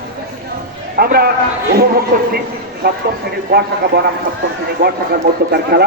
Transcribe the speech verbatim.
আমরা উপভোগ করছি সপ্তম শ্রেণীর ক শাখা বনাম সপ্তম শ্রেণীর গ শাখার মধ্যকার খেলা।